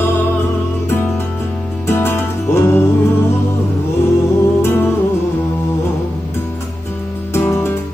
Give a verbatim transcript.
(no speech)